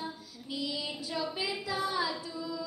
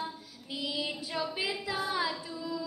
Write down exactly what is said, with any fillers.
Nicho pita tu